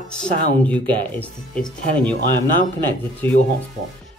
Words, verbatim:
sound you get is, is telling you, I am now connected to your hotspot.